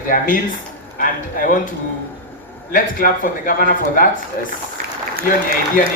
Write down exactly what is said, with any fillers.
their meals, and I want to let's clap for the governor for that. Yes.